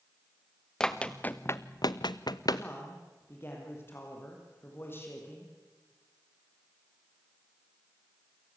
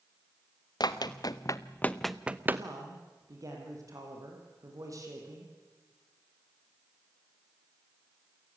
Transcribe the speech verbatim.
"Tom," began Ruth Tolliver, her voice shaking.